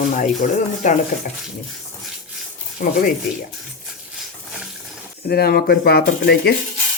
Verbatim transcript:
ഒന്നായിക്കോളും. ഇതൊന്ന് തണുക്കട്ടെ. ഇനി നമുക്ക് വെയിറ്റ് ചെയ്യാം. ഇതിന് നമുക്കൊരു പാത്രത്തിലേക്ക്